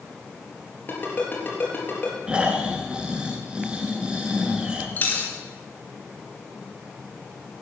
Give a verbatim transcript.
(no speech)